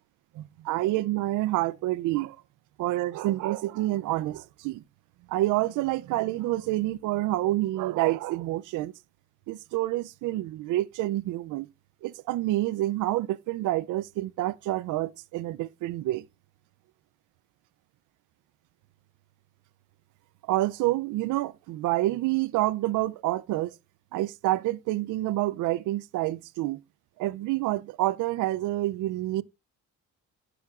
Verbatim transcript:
I admire Harper Lee for her simplicity and honesty. I also like Khalid Hosseini for how he writes emotions. His stories feel rich and human. It's amazing how different writers can touch our hearts in a different way. Also, you know, while we talked about authors, I started thinking about writing styles too. Every auth- author has a unique